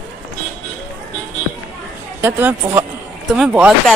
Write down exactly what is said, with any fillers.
तुम्हें तुम्हें बहुत